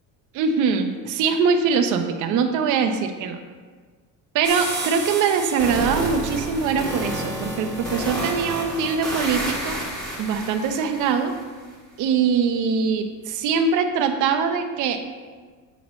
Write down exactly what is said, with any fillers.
Ujú, sí es muy filosófica, no te voy a decir que no. Pero creo que me desagradaba muchísimo era por eso, porque el profesor tenía un tilde político bastante sesgado y siempre trataba de que